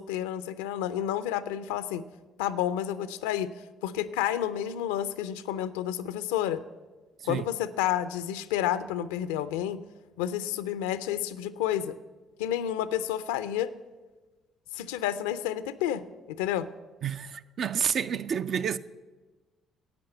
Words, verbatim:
solteira, não sei o que, não, não, e não virar para ele e falar assim, tá bom, mas eu vou te trair. Porque cai no mesmo lance que a gente comentou da sua professora. Quando Sim. você tá desesperado para não perder alguém, você se submete a esse tipo de coisa que nenhuma pessoa faria se tivesse na C N T P, entendeu? Na C N T P.